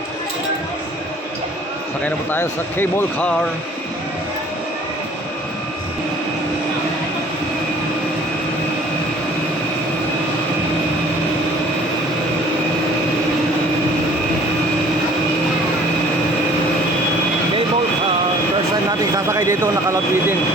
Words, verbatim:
Sakay na po tayo sa cable car. Cable car. First time natin sasakay dito, nakalagwidin.